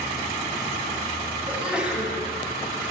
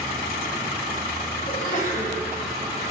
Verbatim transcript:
(no speech)